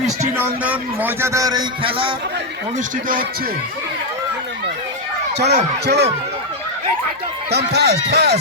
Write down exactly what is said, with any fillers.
দৃষ্টিনন্দন মজাদার এই খেলা অনুষ্ঠিত হচ্ছে। চলো চলো, কাম ফাস্ট ফাস্ট।